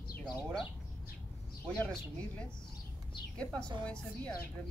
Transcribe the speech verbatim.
Pero ahora voy a resumirles qué pasó ese día en realidad.